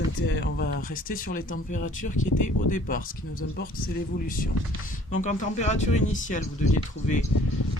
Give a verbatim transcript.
On va rester sur les températures qui étaient au départ. Ce qui nous importe, c'est l'évolution. Donc en température initiale, vous deviez trouver